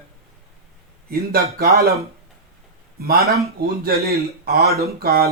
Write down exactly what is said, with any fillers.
இந்த காலம் மனம் ஊஞ்சலில் ஆடும் காலம்.